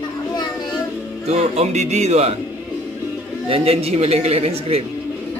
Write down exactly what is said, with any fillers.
Tuh Om Didi tuh ah. Yang janji meleng kalian es krim.